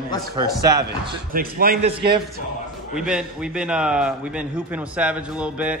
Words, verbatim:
It's for Savage. To explain this gift, we've been we've been uh we've been hooping with Savage a little bit.